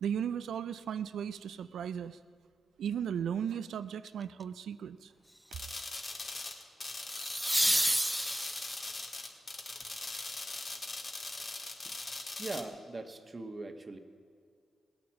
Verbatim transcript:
The universe always finds ways to surprise us. Even the loneliest objects might hold secrets. Yeah, that's true actually.